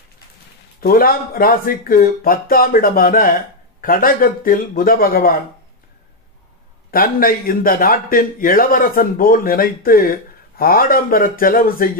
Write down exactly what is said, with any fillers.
துலாம் ராசிக்கு பத்தாம் இடமான கடகத்தில் புத பகவான் தன்னை இந்த நாட்டின் இளவரசன் போல் நினைத்து ஆடம்பர செலவு செய்யும்